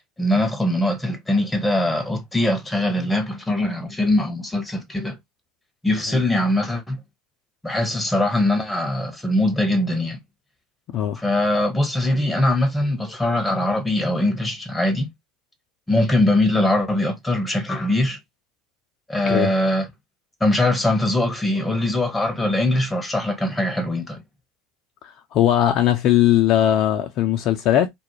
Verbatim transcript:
ان انا ادخل من وقت للتاني كده اوضتي، اشغل اللاب، اتفرج على فيلم او مسلسل كده يفصلني عامة. بحس الصراحة ان انا في المود ده جدا يعني. اه. فبص يا سيدي، انا عامة بتفرج على عربي او انجليش عادي. ممكن بميل للعربي اكتر بشكل كبير. اوكي. آه فمش عارف صراحة انت ذوقك في ايه، قول لي ذوقك عربي ولا انجليش واشرح لك كام حاجة حلوين طيب. هو انا في ال- في المسلسلات